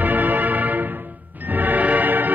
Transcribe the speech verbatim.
(no speech)